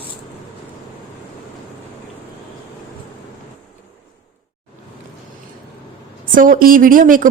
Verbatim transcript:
so ఈ video మీకు